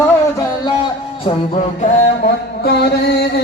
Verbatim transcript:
শৈব কেমন করে